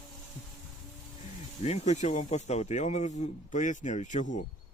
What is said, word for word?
Він хоче вам поставити. Я вам поясняю, чого.